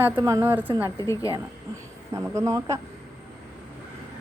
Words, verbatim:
അതിനകത്ത് മണ്ണ് നിറച്ച് നട്ടിരിക്കുകയാണ്. നമുക്ക് നോക്കാം.